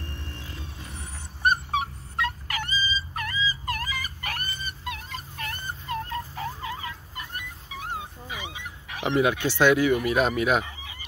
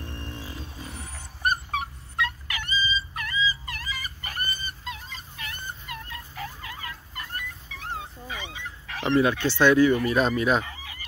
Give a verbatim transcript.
A mirar que está herido, mira, mira.